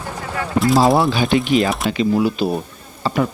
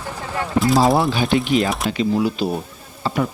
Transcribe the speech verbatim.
মাওয়া ঘাটে গিয়ে আপনাকে মূলত আপনার